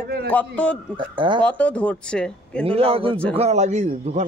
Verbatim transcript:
কত কত ধরছে কিন্তু দুখানা লাগিয়ে দুখানা